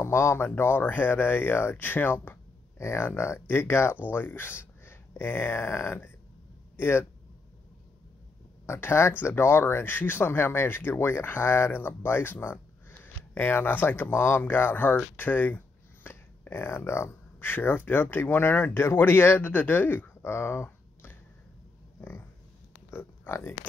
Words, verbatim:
My mom and daughter had a uh, chimp, and uh, it got loose, and it attacked the daughter, and she somehow managed to get away and hide in the basement. And I think the mom got hurt too. And um, Sheriff Deputy went in there and did what he had to do. Uh, I,